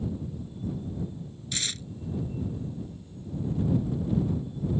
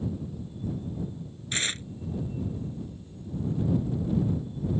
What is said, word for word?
(no speech)